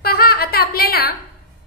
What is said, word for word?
पहा आता आपल्याला